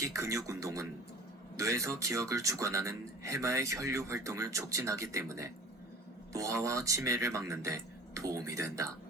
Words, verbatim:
이 근육 운동은 뇌에서 기억을 주관하는 해마의 혈류 활동을 촉진하기 때문에 노화와 치매를 막는 데 도움이 된다.